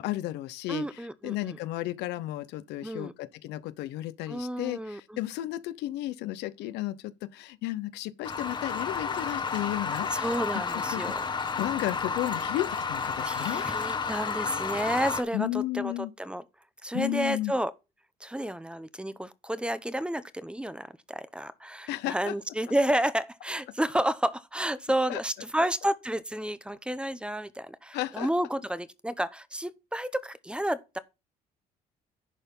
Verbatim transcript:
あるだろうし、うんうんうで、んうん。何か周りからもちょっとうん。評価的なことを言われたうりして、ーん、うん。でもそんな時にそのシャキーラのちょっと、いやなんか失敗してまたやればいいんじゃないっていうようなそうなんですよ。ガンガン心に響いてきたわけですね。響いたんですね、それうーがとってもとん。っても。そうーれで、ん。そう、そうだよな、別にここで諦めなくてもいいよなみたいな感じで、そう、そうな失敗したって別に関係ないじゃんみたいな、思うことができて、なんか失敗とか嫌だった